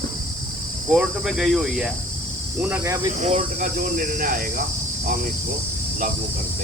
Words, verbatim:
Court में गई हुई है, उन्होंने कहा भाई कोर्ट का जो निर्णय आएगा हम इसको लागू करते हैं।